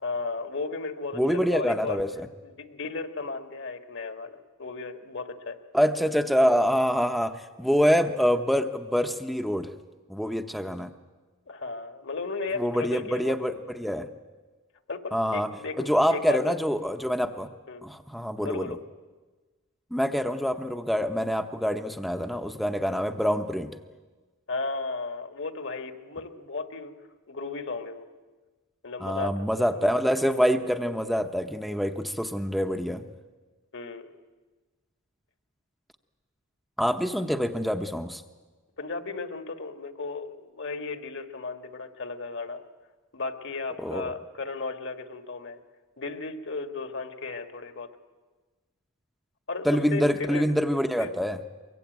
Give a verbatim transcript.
हाँ, वो भी मेरे को बहुत वो भी अच्छा बढ़िया लगा। एक गाना था और वैसे। डि- डीलर सामान दिया है एक नया गाना, वो भी बहुत अच्छा है। अच्छा अच्छा अच्छा, हाँ हाँ हाँ, वो है अ, बर, बर्सली रोड, वो भी अच्छा गाना है। हाँ मतलब उन्होंने यार वो बढ़िया स्ट्रगल किया बढ़िया बहुत। बढ़िया है। मतलब हाँ पर एक हाँ, जो एक आप एक कह रहे हो ना, गाना। जो जो मैंने आपको, हम्म, हाँ हाँ बोलो बोलो बोलो। बोलो। मैं कह रहा हूँ जो आपने मेरे को गा, मैंने आपको गाड़ी में सुनाया था ना, उस गाने का नाम है ब्राउन प्रिंट। हाँ वो तो भाई मतलब बहुत ही ग्रूवी सॉन्ग है वो, मतलब मजा हाँ आता है। मजा आता है, मतलब ऐसे वाइब करने में मजा आता है कि नहीं भाई कुछ तो सुन रहे हैं बढ़िया। हम्म। आप भी सुनते हैं भाई पंजाबी सॉन्ग्स? पंजाबी मैं सुनता तो हूँ, मेरे को वही ये डीलर सामान दे बड़ा अच्छा लगा गाना। बाकी ओ, आपका करण औजला के सुनता हूँ मैं। दिलजीत दोसांझ के हैं थोड़े बहुत। और सबसे तलविंदर फेवरेट तलविंदर भी बढ़िया गाता है।